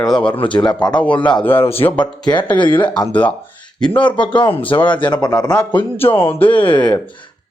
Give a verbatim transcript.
தான் வரும்னு வச்சுக்கல. படம் ஓடல அது வேறு விஷயம், பட் கேட்டகரியில் அந்த தான். இன்னொரு பக்கம் சிவகார்த்தி என்ன பண்ணாருன்னா கொஞ்சம் வந்து